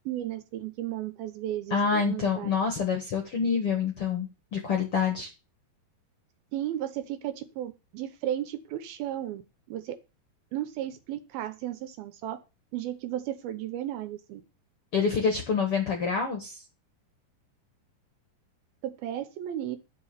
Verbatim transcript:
China, assim, que monta às vezes Ah, no no então, site. nossa, deve ser outro nível então, de qualidade. Sim, você fica, tipo, de frente para o chão. Você não sei explicar a sensação, só no dia que você for de verdade, assim. Ele fica tipo noventa graus? Tô péssima nisso.